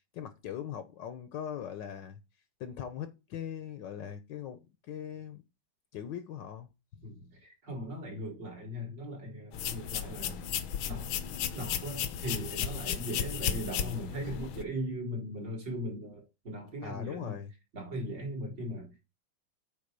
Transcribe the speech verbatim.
Cái mặt chữ ông học ông có gọi là tinh thông hết cái gọi là cái ngôn cái chữ viết của họ không? Không, nó lại ngược lại nha, nó lại ngược lại là đọc đọc á, thì nó lại dễ, tại vì đọc mình thấy cái bút chữ y như mình mình hồi xưa mình mình đọc tiếng Anh À vậy đúng đó. rồi. Đọc thì dễ nhưng mà khi mà